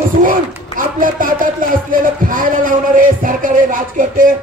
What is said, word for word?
आपल्या ताटातलं असलेलं खायला लावणारे सरकारी राजकर्ते